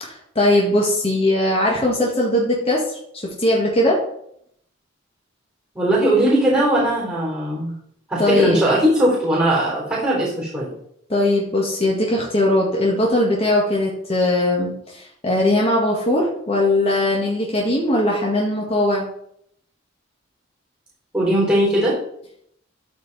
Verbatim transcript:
طيب بصي، عارفة مسلسل ضد الكسر؟ شفتيه قبل كده؟ والله قولي لي كده وانا ه- هفتكر ان شاء طيب. الله، اكيد شفته وانا فاكره الاسم شويه. طيب بصي اديك اختيارات. البطل بتاعه كانت آه، آه، ريهام عبد الغفور ولا نيلي كريم ولا حنان مطاوع؟ قوليهم تاني كده.